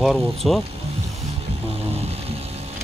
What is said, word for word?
var olsa